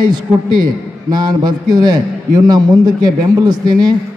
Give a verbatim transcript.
ಇಸ್ಕೊಟ್ಟು ನಾನು ಬದುಕಿದ್ರೆ ಇವನ್ನ ಮುಂದಕ್ಕೆ ಬೆಂಬಲಿಸ್ತೀನಿ.